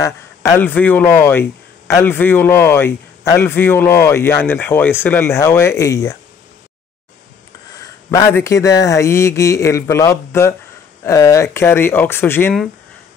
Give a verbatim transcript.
الفيولاي الفيولاي الفيولاي يعني الحويصلة الهوائية. بعد كده هيجي البلاد كاري أكسجين